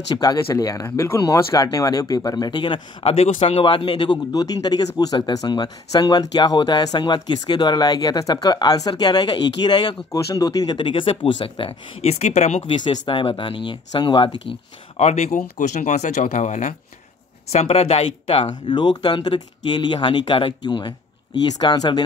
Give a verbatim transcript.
चिपका के चले आना, बिल्कुल मौज काटने वाले हो पेपर में, ठीक है ना। अब देखो संघवाद में देखो दो तीन तरीके से पूछ सकता है संघवाद। संघवाद क्या होता है, संघवाद किसके द्वारा लाया गया था, सबका आंसर क्या रहेगा, एक ही रहेगा। क्वेश्चन दो तीन के तरीके से पूछ सकता है। इसकी प्रमुख विशेषताएं बतानी है संघवाद की। और देखो क्वेश्चन कौन सा, चौथा वाला, सांप्रदायिकता लोकतंत्र के लिए हानिकारक क्यों है, ये इसका आंसर देना।